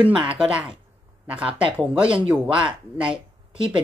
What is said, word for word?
ขึ้นมาก็ได้นะครับแต่ผมก็ยังอยู่ว่าในที่เป็น